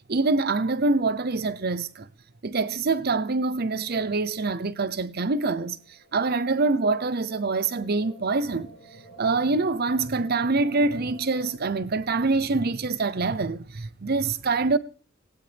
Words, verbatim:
Even the underground water is at risk. With excessive dumping of industrial waste and agricultural chemicals, our underground water reservoirs are being poisoned. Uh, you know, once contaminated reaches, I mean, contamination reaches that level, this kind of